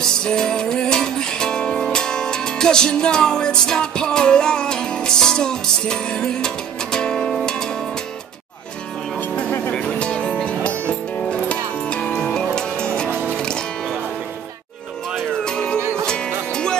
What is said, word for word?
Staring, cause you know it's not polite. Stop staring.